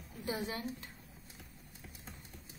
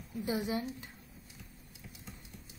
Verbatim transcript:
doesn't